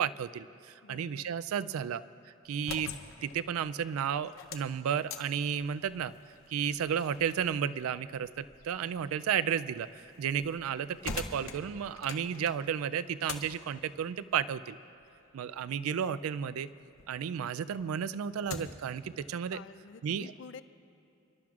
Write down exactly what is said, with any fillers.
पाठवतील. आणि विषय असाच झाला, की तिथे पण आमचं नाव, नंबर आणि म्हणतात ना, की सगळं हॉटेलचा नंबर दिला आम्ही खरंच तर तिथं आणि हॉटेलचा ॲड्रेस दिला. जेणेकरून आलं तर तिथं कॉल करून मग आम्ही ज्या हॉटेलमध्ये आहे तिथं आमच्याशी कॉन्टॅक्ट करून ते पाठवतील. मग आम्ही गेलो हॉटेलमध्ये आणि माझं तर मनच नव्हतं लागत कारण की त्याच्यामध्ये मी